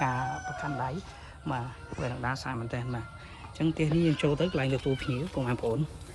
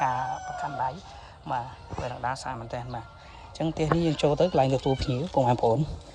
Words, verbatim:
à căn lái mà vừa là đá xa mình tên mà chẳng tiền đi cho tới lại được tu phí cùng em phốn